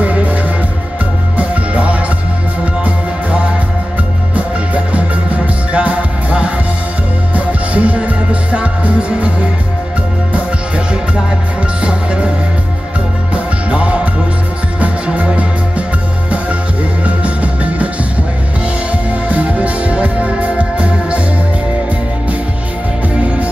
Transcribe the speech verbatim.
Seems I never stop losing you. Every guy becomes something new, and all goes and slips away. It used to be this way, be this way, be this way.